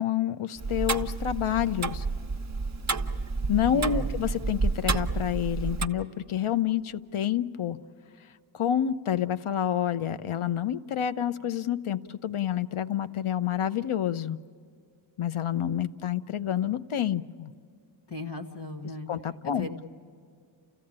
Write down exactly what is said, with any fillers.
com os teus trabalhos. Não o que você tem que entregar para ele, entendeu? Porque realmente o tempo conta, ele vai falar: olha, ela não entrega as coisas no tempo. Tudo bem, ela entrega um material maravilhoso, mas ela não está entregando no tempo. Tem razão, Isso né? conta É ver ponto.